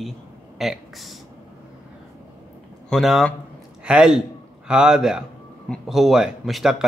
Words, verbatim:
إكس. هنا هل هذا هو مشتق